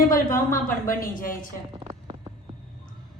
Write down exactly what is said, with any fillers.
ભાવમાં પણ બની જાય છે।